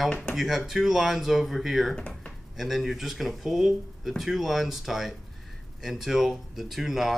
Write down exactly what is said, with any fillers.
Now you have two lines over here, and then you're just going to pull the two lines tight until the two knots